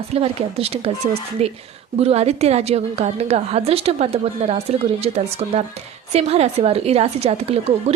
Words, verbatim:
రాశుల వారికి అదృష్టం కలిసి వస్తుంది. గురు ఆదిత్య రాజయోగం కారణంగా అదృష్టం పొందబోతున్న రాశుల గురించి తెలుసుకుందాం. సింహరాశి వారు. ఈ రాశి జాతకులకు గురు